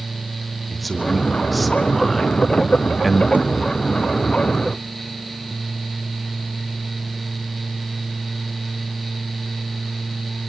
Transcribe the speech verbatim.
It's a weak spine. And